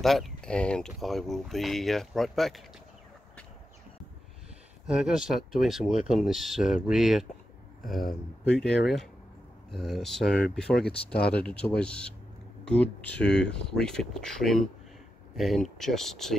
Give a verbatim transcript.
that, and I will be uh, right back. I'm uh, going to start doing some work on this uh, rear um, boot area. Uh, so before I get started, it's always good to refit the trim and just see